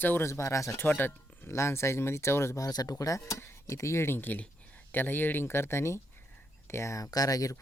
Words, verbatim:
चौरस बार असा छोटा लहान साईजमध्ये चौरस बाराचा तुकडा इथे येडिंग केली. त्याला येडिंग करताना त्या कारागीर